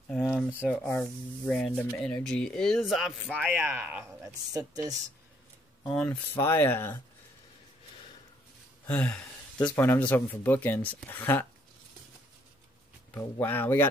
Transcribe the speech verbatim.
Um, so our random energy is a fire. Let's set this on fire. At this point, I'm just hoping for bookends. But wow, we got